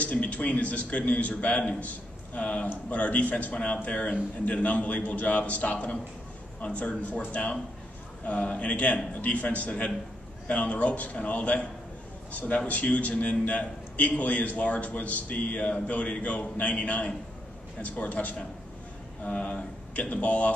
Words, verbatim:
In between, is this good news or bad news? Uh, but our defense went out there and, and did an unbelievable job of stopping them on third and fourth down. Uh, and again, a defense that had been on the ropes kind of all day. So that was huge. And then uh, equally as large was the uh, ability to go ninety-nine and score a touchdown. Uh, getting the ball off